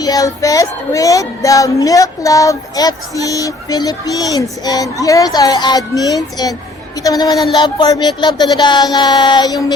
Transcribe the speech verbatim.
Fest with the Milk Love F C Philippines. And here's our admins. And kita mo naman ang love for Milk Love. Talagang uh, yung